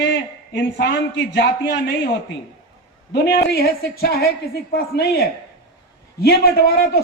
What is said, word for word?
इंसान की जातियां नहीं होती, दुनिया की है शिक्षा है किसी के पास नहीं है, ये बंटवारा तो